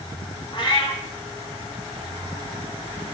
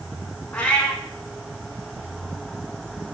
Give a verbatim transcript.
(no speech)